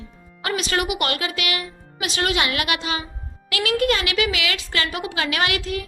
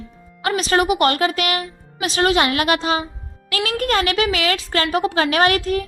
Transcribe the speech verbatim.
और मिस्टर लो को कॉल करते हैं। मिस्टर लो जाने लगा था। निंगनिंग के कहने पे मेड्स ग्रैंडपा को पकड़ने वाली थी,